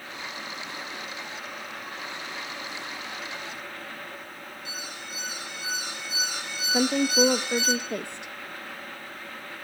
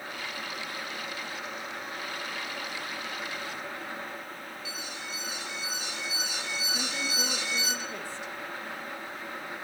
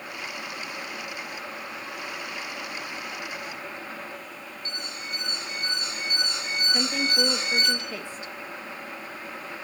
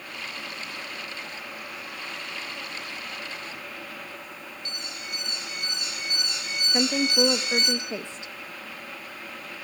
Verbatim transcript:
Something full of virgin paste.